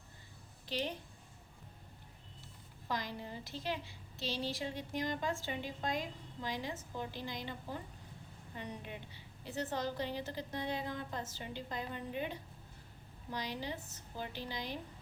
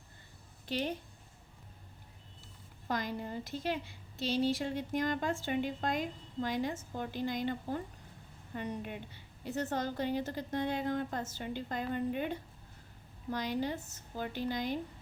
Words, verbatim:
के फाइनल, ठीक है। के इनिशियल कितनी है हमारे पास twenty five minus forty nine upon hundred. इसे सॉल्व करेंगे तो कितना आ जाएगा हमारे पास twenty five hundred minus forty nine